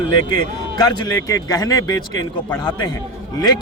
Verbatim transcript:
लेके कर्ज लेके गहने बेच के इनको पढ़ाते हैं, लेकिन